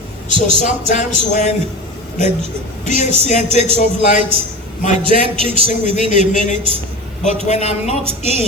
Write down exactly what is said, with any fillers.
So sometimes when the P H C N takes off lights, my gen kicks in within a minute. But when I'm not in,